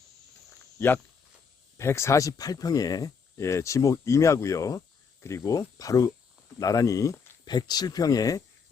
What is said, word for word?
약 백사십팔 평의 예, 지목 임야고요. 그리고 바로 나란히 백칠 평의